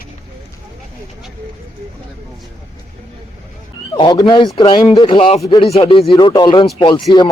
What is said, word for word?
organised crime ਦੇ ਖਿਲਾਫ ਜਿਹੜੀ ਸਾਡੀ ਜ਼ੀਰੋ ਟੋਲਰੈਂਸ ਪਾਲਿਸੀ ਹੈ